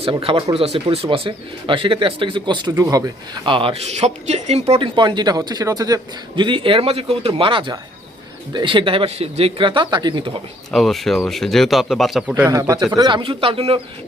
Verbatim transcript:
এবং খাবার খরচ আছে, পরিশ্রম আছে, সেক্ষেত্রে এক্সট্রা কিছু কষ্ট যোগ হবে। আর সবচেয়ে ইম্পর্টেন্ট পয়েন্ট যেটা হচ্ছে সেটা হচ্ছে যে যদি এর মাঝে কবুতর মারা যায় সেই ড্রাইভার যে ক্রেতা তাকে নিতে হবে অবশ্যই অবশ্যই, যেহেতু আপনার বাচ্চা ফুটে বাচ্চা ফুটে আমি শুধু তার জন্য